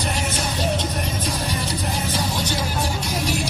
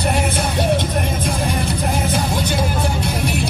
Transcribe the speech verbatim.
(no speech)